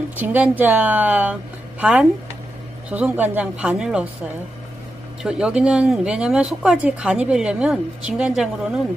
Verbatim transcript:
진간장 반, 조선간장 반을 넣었어요. 저, 여기는 왜냐면 속까지 간이 배려면 진간장으로는